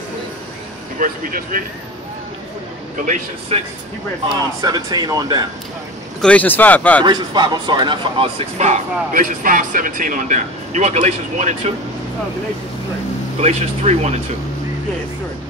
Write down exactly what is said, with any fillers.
The verse we just read? Galatians six, um, seventeen on down. Galatians five, five. Galatians five, I'm sorry, not five, uh, six, five. Galatians five, seventeen on down. You want Galatians one and two? Oh, Galatians three. Galatians three, one and two. Yeah, three.